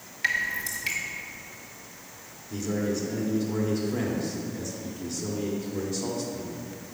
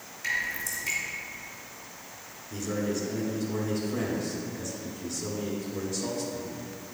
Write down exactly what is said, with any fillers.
These are his enemies or his friends, because he can so many were insults to him.